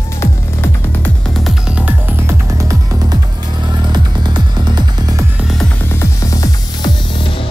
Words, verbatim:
(no speech)